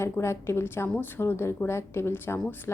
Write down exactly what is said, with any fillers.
গুঁড়া এক টেবিল চামচ, হলুদের গুঁড়া এক টেবিল চামচ,